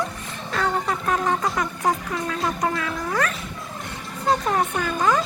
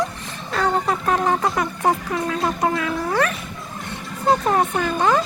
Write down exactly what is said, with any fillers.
ఐదు కట్టర్లు అయితే కట్ చేస్తున్నాం గట్టమాని. సో చూసండి